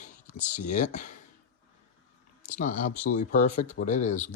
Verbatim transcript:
You can see it. It's not absolutely perfect, but it is